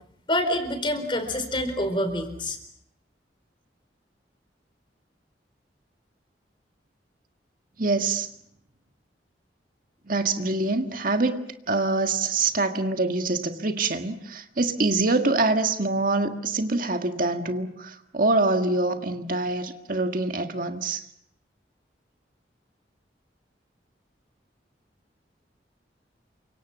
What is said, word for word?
but it became consistent over weeks. Yes, that's brilliant. Habit uh, s- stacking reduces the friction. It's easier to add a small, simple habit than to overhaul your entire routine at once.